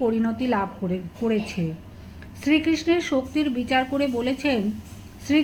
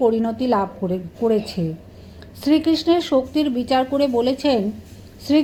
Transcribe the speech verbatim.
পরিণতি লাভ করে করেছে। শ্রীকৃষ্ণের শক্তির বিচার করে বলেছেন,